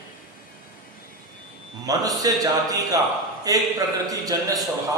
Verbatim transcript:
मनुष्य जाति का एक प्रकृति जन्य स्वभाव